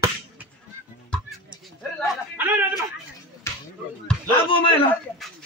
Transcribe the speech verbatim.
来来来，来来来，来不卖了。